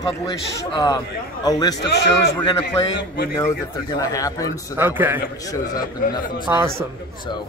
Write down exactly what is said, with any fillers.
publish um, a list of shows we're gonna play. We know that they're gonna happen, so that okay. way nobody shows up and nothing's awesome. There. So